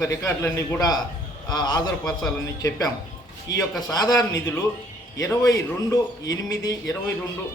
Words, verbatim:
రికార్డులన్నీ కూడా హాజరుపరచాలని చెప్పాం. ఈ యొక్క సాధారణ నిధులు ఇరవై రెండు ఎనిమిది ఇరవై రెండు